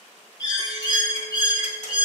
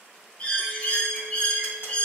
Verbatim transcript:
(no speech)